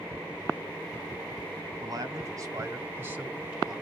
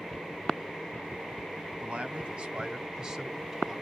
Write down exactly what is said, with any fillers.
Labyrinth spider is simple.